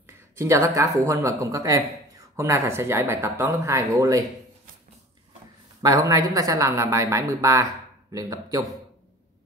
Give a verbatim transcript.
Xin chào tất cả phụ huynh và cùng các em. Hôm nay thầy sẽ giải bài tập toán lớp hai của Oli. Bài hôm nay chúng ta sẽ làm là bài bảy mươi ba, luyện tập chung.